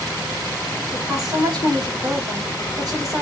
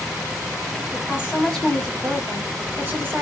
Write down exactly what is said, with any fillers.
It costs so much money to build them. What should decide